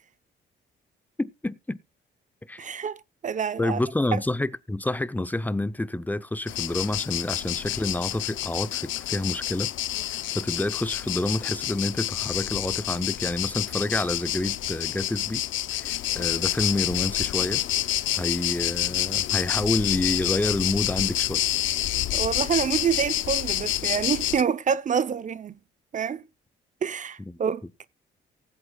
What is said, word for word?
لا طيب لا بص انا بحب. انصحك انصحك نصيحة ان انت تبداي تخشي في الدراما عشان عشان شكل ان عاطفك عواطفك فيها مشكلة. فتبداي تخشي في الدراما تحسي ان انت تحركي العواطف عندك، يعني مثلا تتفرجي على ذا جريت جاتسبي. ده فيلم رومانسي شوية. هي هيحاول يغير المود عندك شوية. والله انا مودي زي الفل، بس يعني وجهات نظر يعني، فاهم. اوكي.